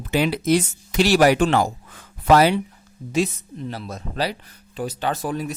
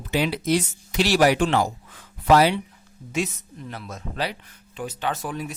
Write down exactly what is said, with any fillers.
obtained is three by two now. Find this number, right? So start solving this